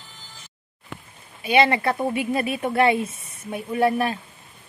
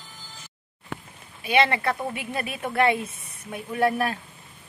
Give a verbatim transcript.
Ayan, nagkatubig na dito guys. May ulan na.